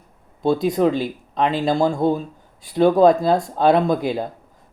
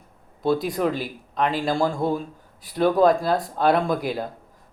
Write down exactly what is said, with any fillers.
पोथी सोडली आणि नमन होऊन श्लोक वाचनास आरंभ केला.